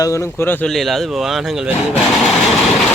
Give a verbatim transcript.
அதுன்னு குறை சொல்லிடலாம். அது வாகனங்கள் வருது.